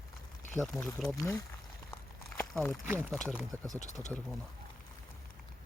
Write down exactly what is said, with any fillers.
Kwiat może drobny, ale piękna czerwień, taka soczysta czerwona.